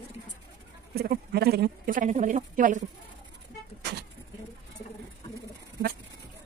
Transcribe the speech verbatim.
Terima kasih.